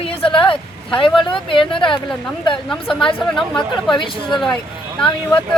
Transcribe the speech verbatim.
ಈ ಸಲ ತಾಯಿಗಳು ಬೇನಾರ ಆಗಲ್ಲ. ನಮ್ದು ನಮ್ಮ ಸಮಾಜದಲ್ಲಿ ನಮ್ಮ ಮಕ್ಕಳ ಭವಿಷ್ಯ ಸಲುವಾಗಿ ನಾವು ಇವತ್ತು